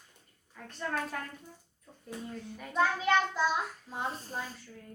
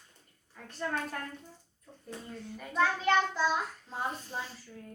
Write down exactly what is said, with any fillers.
Arkadaşlar ben kendimi çok beğeniyorum derken. Ben biraz daha. Mavi slime şuraya.